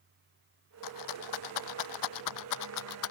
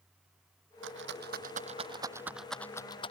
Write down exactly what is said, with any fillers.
(no speech)